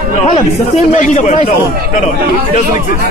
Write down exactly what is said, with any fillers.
No, Callum, the same logic applies to. No, no, no, it doesn't exist.